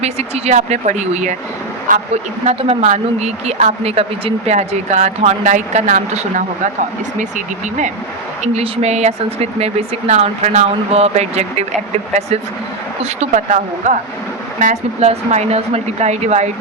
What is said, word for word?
Basic चीज़ें आपने पढ़ी हुई है। आपको इतना तो मैं मानूंगी कि आपने कभी जिन प्याजे का, थॉर्नडाइक का नाम तो सुना होगा था इसमें सी डी पी में, इंग्लिश में या संस्कृत में basic noun, pronoun, verb, adjective, active, passive कुछ तो पता होगा। मैथ्स में प्लस माइनस, मल्टीप्लाई, डिवाइड